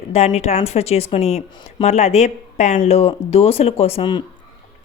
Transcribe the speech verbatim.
దాన్ని ట్రాన్స్ఫర్ చేసుకొని మరలా అదే ప్యాన్లో దోశల కోసం